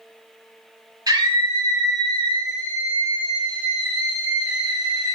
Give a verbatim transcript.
(no speech)